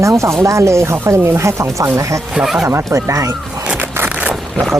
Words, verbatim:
ทั้งสองด้านเลยเขาก็จะมีมาให้สองฝั่งนะฮะเราก็สามารถเปิดได้แล้วก็